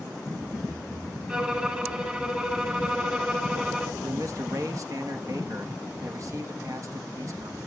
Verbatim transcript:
They list a Ray Stannard Baker and have received a task to produce comics.